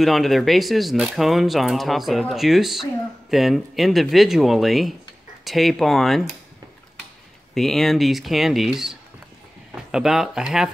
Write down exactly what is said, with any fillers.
onto their bases and the cones on top of juice, then individually tape on the Andes candies about a half